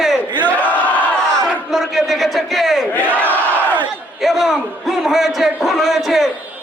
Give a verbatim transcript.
দেখেছে কে? এবং গুম হয়েছে, খুন হয়েছে